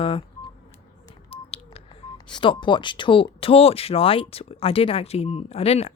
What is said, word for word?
Uh, stopwatch tor torchlight. I didn't actually. I didn't